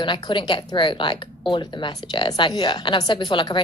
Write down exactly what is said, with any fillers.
and I couldn't get through like all of the messages. Like, yeah. And I've said before, like I've